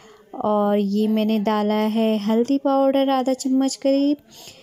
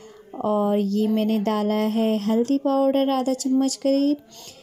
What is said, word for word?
और ये मैंने डाला है हल्दी पाउडर आधा चम्मच करीब,